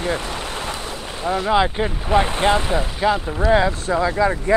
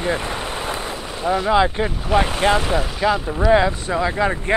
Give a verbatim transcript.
I don't know, I couldn't quite count the count the revs, so I got to guess.